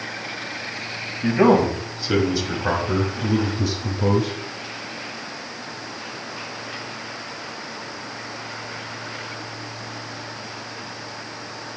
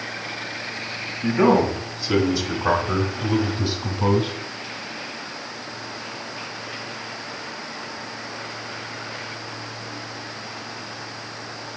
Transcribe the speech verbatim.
You don't, said Mister Crocker, a little discomposed.